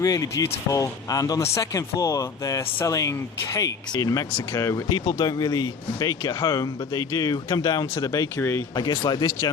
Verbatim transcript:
Really beautiful. And on the second floor, they're selling cakes. In Mexico, people don't really bake at home, but they do come down to the bakery. I guess like this gentleman